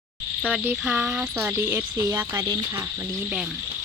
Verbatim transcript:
สวัสดีค่ะสวัสดี เอฟ ซี ยาการ์เด้นค่ะวันนี้แบ่ง